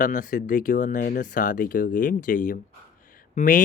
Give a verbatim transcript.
പെട്ടെന്ന് സിദ്ധിക്കുവാനും സാധിക്കുകയും ചെയ്യും.